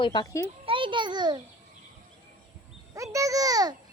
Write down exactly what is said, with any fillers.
ওই পাখি এই দেখো ওই দেখো